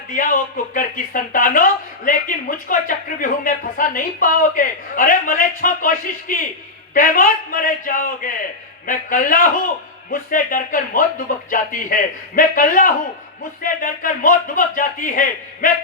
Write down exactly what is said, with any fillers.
दिया वो कुकर की संतानों, लेकिन मुझको चक्रव्यूह में फंसा नहीं पाओगे। अरे मलेच्छा कोशिश की, बेमौत मरे जाओगे। मैं कल्ला हूँ, मुझसे डरकर मौत दुबक जाती है। मैं कल्ला हूँ, मुझसे डरकर मौत दुबक जाती है। मैं